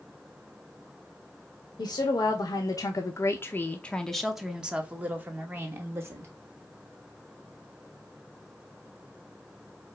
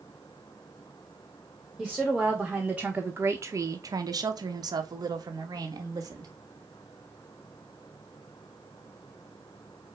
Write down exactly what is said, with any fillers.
He stood a while behind the trunk of a great tree, trying to shelter himself a little from the rain, and listened.